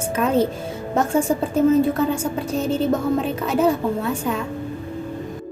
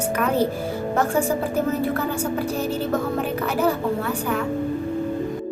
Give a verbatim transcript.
sekali. Baksa seperti menunjukkan rasa percaya diri bahwa mereka adalah penguasa.